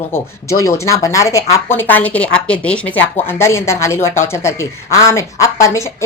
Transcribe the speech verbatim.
को जो योजना बना रहे थे आपको निकालने के लिए, आपके देश में से आपको अंदर ही अंदर हालेलुया टॉर्चर करके, आमीन। अब परमेश्वर